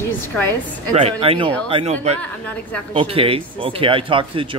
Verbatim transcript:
Jesus Christ. And right, so I know, I know, but... That, I'm not exactly okay, sure. Okay, okay, I talked to Joe.